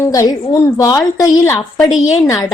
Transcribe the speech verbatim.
உன் வாழ்க்கையில் அப்படியே நட